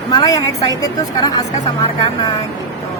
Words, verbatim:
malah yang excited tuh sekarang Aska sama Arkana gitu.